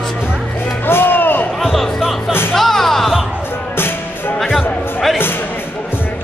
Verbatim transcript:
Oh! Stop, stop, stop!